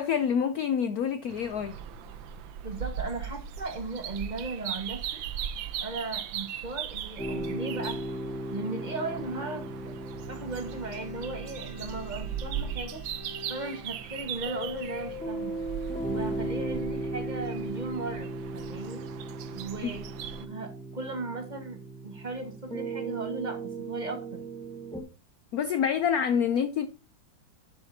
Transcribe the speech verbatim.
اللي ممكن يدولك الاي اي بالظبط. انا حاسه ان ان انا لو عن نفسي انا مختار ليه بقى؟ لان الاي اي هعرف اخد وقت معايا اللي هو ايه لما ابقى مش فاهمه حاجه فانا مش هفتكر ان انا اقول ان انا مش فاهمه وهخليه يعيد لي حاجه مليون مره فاهماني. وكل ما مثلا يحاول يبسط لي الحاجه هقول له لا بسطها لي اكتر. بصي بعيدا عن ان انت